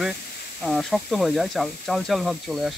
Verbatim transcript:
শক্ত হয়ে যায়, চাল চাল চাল ভাব চলে আসে।